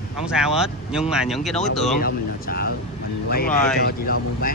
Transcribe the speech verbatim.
Không sao hết, nhưng mà những cái đối tượng mình sợ mình quay lại cho chị lo buôn bán.